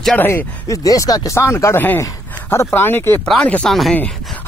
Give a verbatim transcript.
जड़ है। इस देश का किसान गढ़ है, हर प्राणी के प्राण किसान हैं।